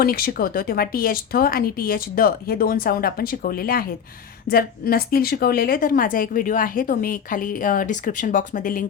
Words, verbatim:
Phonic शिकवतो तेव्हा T H थ आणि टी एच द हे दोन साऊंड आपण शिकवलेले आहेत. जर नसतील शिकवलेले तर माझा एक व्हिडिओ आहे, तो मी खाली डिस्क्रिप्शन बॉक्समध्ये लिंक